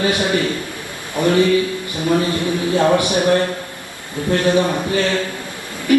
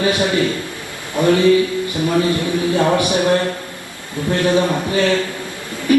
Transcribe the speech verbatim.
साठी आवली सन्माननीय श्री आवाज साहेब आहे, रुपेश दादा म्हात्रे आहेत,